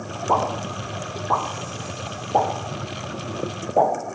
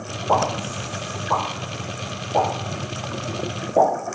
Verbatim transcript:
(no speech)